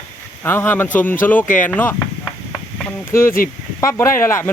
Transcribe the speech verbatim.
เอาฮะมันสมสโลแกนเนาะมันคือสิปั๊บบ่ได้แล้วล่ะ